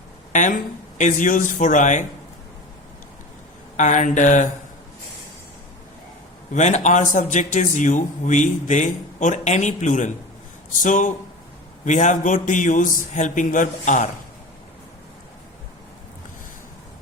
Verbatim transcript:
M is used for I, and uh, when our subject is you, we, they, or any plural, so we have got to use helping verb are.